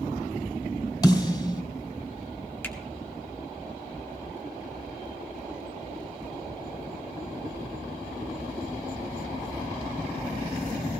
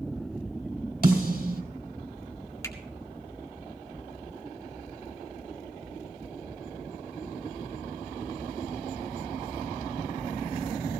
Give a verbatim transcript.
(no speech)